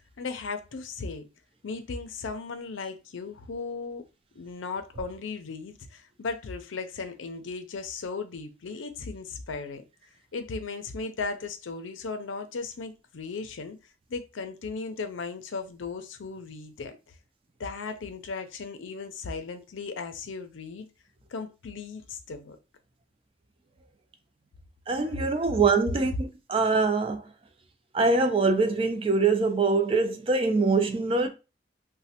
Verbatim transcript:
And I have to say, meeting someone like you who not only reads but reflects and engages so deeply, it's inspiring. It reminds me that the stories are not just my creation, they continue in the minds of those who read them. That interaction, even silently as you read, completes the work. And you know, one thing uh, I have always been curious about is the emotional